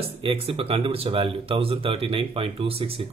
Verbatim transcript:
x இப்ப கண்டுபிடிச்ச value one thousand thirty-nine point two six